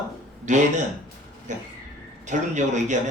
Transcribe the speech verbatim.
뇌는 그러니까 결론적으로 얘기하면